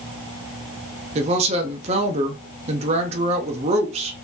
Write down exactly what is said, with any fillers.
if us hadn't found her and dragged her out with ropes,